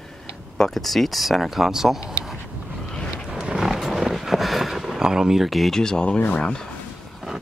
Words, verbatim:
Bucket seats, center console. Odometer gauges all the way around.